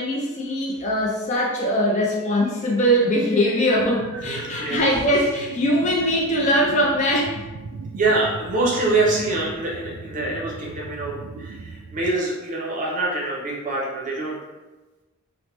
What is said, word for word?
we see uh, such uh, responsible behavior, I Yes. guess human need to learn from them. Yeah, mostly we have seen, you know, in the, in the, in the animal kingdom, you know, males, you know, are not, you know, a big part. You know, they don't